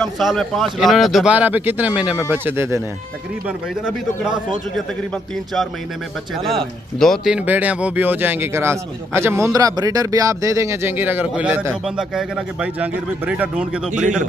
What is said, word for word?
साल में पाँच लाख। इन्होंने दोबारा भी कितने महीने में बच्चे दे देने हैं? तकरीबन भाईजान अभी तो क्रॉस हो चुके हैं, तकरीबन तीन चार महीने में बच्चे दे देने हैं। दो तीन भेड़ियां वो भी हो जाएंगी क्रॉस। अच्छा मुंद्रा ब्रीडर भी आप दे देंगे जहांगीर अगर कोई लेता है? जो बंदा कहेगा ना कि भाई जहांगीर भाई ब्रीडर ढूंढ के दो, ब्रीडर